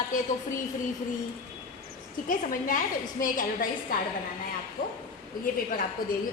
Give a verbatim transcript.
आते तो free free free, ठीक है, समझ में आया। तो इसमें एक एडवर्टाइज कार्ड बनाना है आपको, तो ये पेपर आपको दे रही हूँ।